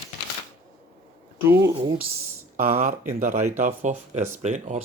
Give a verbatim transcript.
two roots are in the right half of S plane or